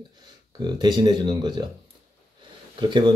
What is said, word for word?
그 대신해 주는 거죠. 그렇게 보면